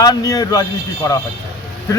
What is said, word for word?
তার নিয়ে রাজনীতি করা হচ্ছে।